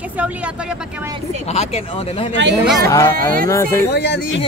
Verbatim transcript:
Que sea obligatorio para que vaya al centro. Ajá, que no, de no se necesita. No, ya dije.